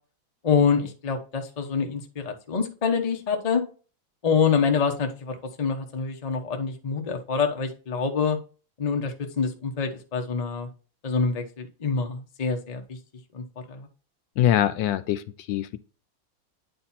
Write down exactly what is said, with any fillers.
Und ich glaube, das war so eine Inspirationsquelle, die ich hatte. Und am Ende war es natürlich aber trotzdem noch hat's natürlich auch noch ordentlich Mut erfordert, aber ich glaube, 'n unterstützendes Umfeld ist bei so einer bei so einem Wechsel immer sehr, sehr wichtig und vorteilhaft. Ja, ja, definitiv.